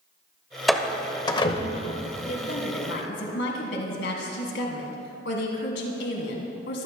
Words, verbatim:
The offender might use it might offend His Majesty's government, or the encroaching alien, or